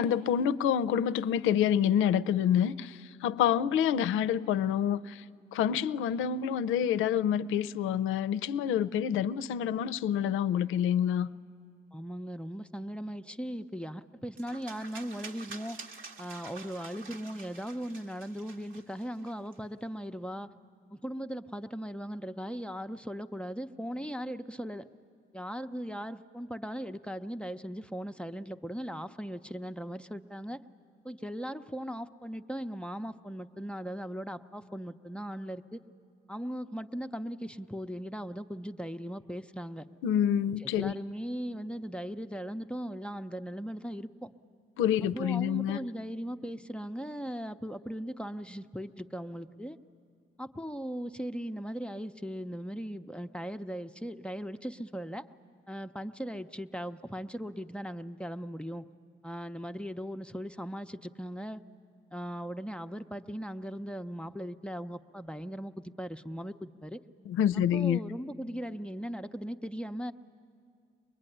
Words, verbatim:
அந்த பொண்ணுக்கும், அவங்க குடும்பத்துக்குமே தெரியாது இங்க என்ன நடக்குதுன்னு. அப்ப அவங்களே அங்க ஹேண்டில் பண்ணணும். ஃபங்ஷனுக்கு வந்தவங்களும் வந்து ஏதாவது ஒரு மாரி பேசுவாங்க. நிச்சயமா இது ஒரு பெரிய தர்ம சங்கடமான சூழ்நிலை தான் உங்களுக்கு இல்லைங்களா? ஆமாங்க. ரொம்ப சங்கடமாயிடுச்சு. இப்ப யார்ட்ட பேசினாலும் யாருனாலும் உளறிருவோம். அ ஒரு அழுதுருவோம். ஏதாவது ஒண்ணு நடந்துரும் அப்டின்றதுக்காக அங்க அவ பதட்டமாயிருவா. குடும்பத்துல பதட்டமாயிருவாங்கன்றதுக்காக யாரும் சொல்லக்கூடாது. ஃபோனே யாரும் எடுக்க சொல்லல. யாருக்கு யார் ஃபோன் போட்டாலும் எடுக்காதீங்க. தயவு செஞ்சு ஃபோன சைலன்ட்ல போடுங்க. இல்ல ஆஃப் பண்ணி வச்சுருங்கன்ற மாரி சொல்ட்டாங்க. இப்போ எல்லாரும் ஃபோன ஆஃப் பண்ணிட்டோம். எங்க மாமா ஃபோன் மட்டும் தான், அதாவது அவளோட அப்பா ஃபோன் மட்டும் தான் ஆன்ல இருக்கு. அவங்களுக்கு மட்டும் தான் கம்யூனிகேஷன் போகுது. என்கிட்ட அவ தான் கொஞ்சம் தைரியமா பேசுறாங்க. ம். சரி. எல்லாருமே வந்து அந்த தைரியத்த இழந்துட்டோம். எல்லாம் அந்த நிலைமையில தான் இருக்கோம். புரியுது, அப்போ அவங்க புரியுதுங்க. மட்டும் கொஞ்சம் தைரியமா பேசுறாங்க. அப்ப அப்படி வந்து கான்வர்சேஷன் போயிட்டுருக்கு அவங்களுக்கு. அப்போ சரி இந்த மாதிரி ஆயிருச்சு. இந்த மாரி அ டயர் இதாயிருச்சு. டயர் வெடிச்சிருச்சுன்னு சொல்லல. அ பஞ்சர் ஆயிடுச்சு. ட பஞ்சர் ஓட்டிட்டு தான் நாங்க இருந்து கிளம்ப முடியும். அ இந்த மாதிரி ஏதோ ஒண்ணு சொல்லி சமாளிச்சுட்டு இருக்காங்க. ஆ உடனே அவர் பார்த்தீங்கன்னா, அங்க இருந்த அவங்க மாப்பிள வீட்ல அவங்க அப்பா பயங்கரமா குதிப்பாரு. சும்மாவே குதிப்பாரு. அப்போ சரிங்க. ரொம்ப குதிக்கிறாரு. இங்க என்ன நடக்குதுன்னே தெரியாம